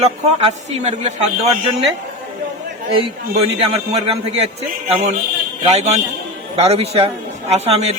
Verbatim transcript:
লক্ষ্য আসছি মারগুলো সাথ দেওয়ার জন্যে। এই বইনিটা আমার কুমারগ্রাম থেকে যাচ্ছে, এমন রায়গঞ্জ, বারোবিশা, আসামের